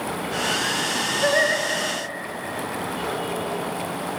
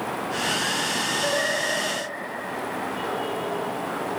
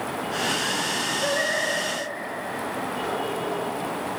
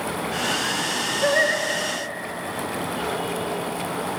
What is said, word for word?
(no speech)